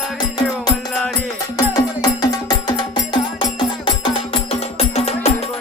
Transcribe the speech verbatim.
(no speech)